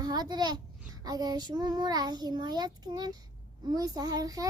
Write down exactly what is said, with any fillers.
حاضره. اگر شما ما را حمایت کنین موی سحر خیر